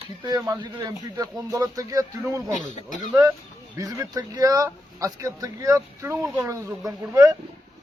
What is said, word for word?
শীতে মানসিকের এমপিটা কোন দলের থেকে তৃণমূল কংগ্রেসের, ওই জন্য বিজেপির থেকে আজকের থেকে তৃণমূল কংগ্রেসে যোগদান করবে।